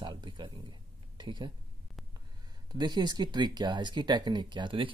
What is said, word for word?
Solve भी करेंगे। ठीक है, तो देखिए इसकी ट्रिक क्या है, इसकी टेक्निक क्या है। तो देखिए